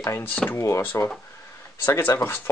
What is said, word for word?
eins Duo. Also, ich sage jetzt einfach